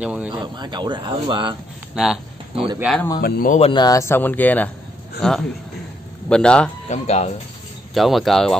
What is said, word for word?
cho mọi người xem. Má chậu đã không bà. Nè, mùi đẹp gái lắm á. Mình múa bên uh, sông bên kia nè. Đó. Bên đó cắm cờ. Chỗ mà cờ bỗng